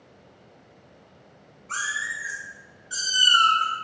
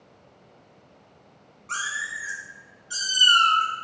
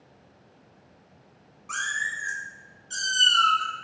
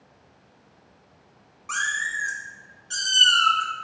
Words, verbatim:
(no speech)